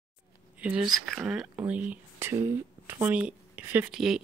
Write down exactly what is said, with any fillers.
It is currently two twenty fifty-eight